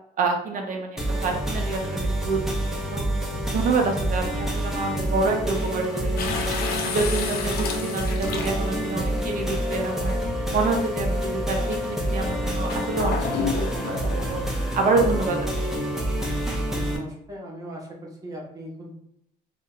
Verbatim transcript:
Ah, kinadaimani atau saat ini dia tersebut menurut atas segalanya memang orang yang berada di jadi terjadi dengan dengan dengan kiri di orang yang tadi yang ada আবারও ধন্যবাদ। হ্যাঁ, আমিও আশা করছি আপনি খুব